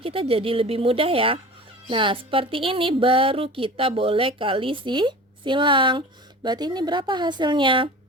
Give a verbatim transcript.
kita jadi lebih mudah ya. Nah, seperti ini baru kita boleh kali si silang. Berarti ini berapa hasilnya?